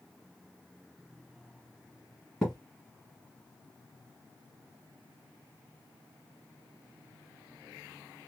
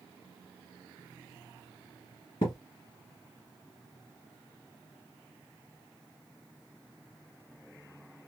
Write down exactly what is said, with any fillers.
(no speech)